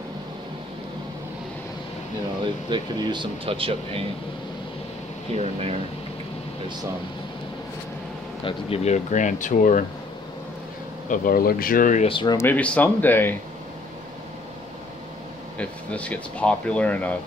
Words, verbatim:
You know, they, they could use some touch-up paint here and there. It's, um, I'd like to give you a grand tour of our luxurious room. Maybe someday, if this gets popular enough,